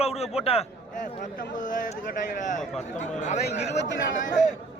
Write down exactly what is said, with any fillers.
கொடுக்க போட்டேன் பத்தொன்பதாயிரத்துக்கு இருபத்தி நாலாயிரம்